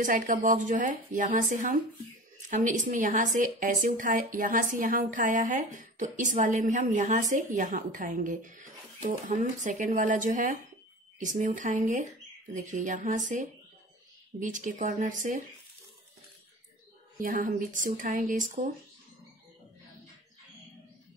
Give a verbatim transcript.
Side का box जो है यहाँ से हम हमने इसमें यहाँ से ऐसे उठाए, यहाँ से यहाँ उठाया है, तो इस वाले में हम यहाँ से यहाँ उठाएंगे। तो हम सेकंड वाला जो है इसमें उठाएंगे। तो देखिए यहाँ से बीच के कॉर्नर से यहाँ हम बीच से उठाएंगे इसको।